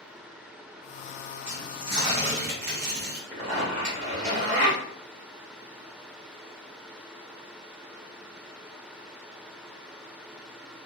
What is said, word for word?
(no speech)